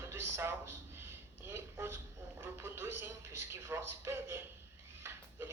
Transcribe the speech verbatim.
dos salvos e os, o grupo dos ímpios, que vão se perder.